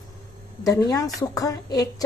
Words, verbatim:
धनिया सूखा एक